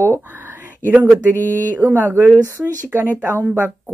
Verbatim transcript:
이런 것들이 음악을 순식간에 다운받고